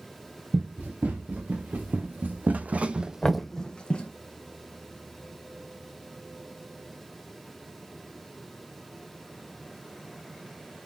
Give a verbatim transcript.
(no speech)